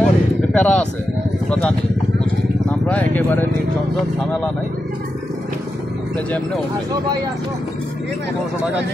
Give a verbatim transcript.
প্যারা আছে আমরা জানি, আমরা একেবারে নির্ঝঞ্ঝট ঝামেলা নাই, যেমনি পনেরোশো টাকা